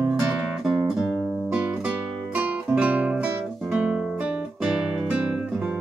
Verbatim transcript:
(no speech)